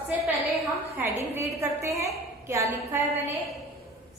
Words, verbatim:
सबसे पहले हम हेडिंग रीड करते हैं। क्या लिखा है मैंने?